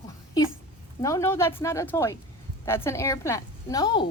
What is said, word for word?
He's, no, no, that's not a toy. That's an airplane. No.